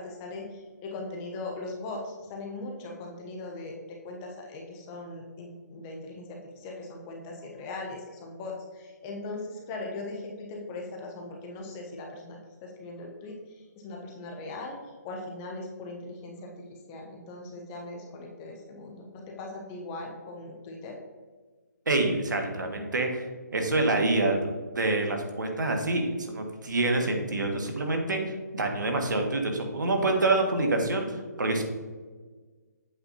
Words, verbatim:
te sale el contenido, los bots, te salen mucho contenido de, de cuentas eh, que son in- de inteligencia artificial, que son cuentas irreales, que son bots. Entonces, claro, yo dejé Twitter por esa razón, porque no sé si la persona que está escribiendo el tweet es una persona real o al final es pura inteligencia artificial. Entonces ya me desconecté de ese mundo. ¿No te pasa a ti igual con Twitter? Ey, o sea, literalmente, eso de la I A, de las cuentas así, eso no tiene sentido. Eso simplemente dañó demasiado Twitter. Eso- uno puede entrar a una publicación porque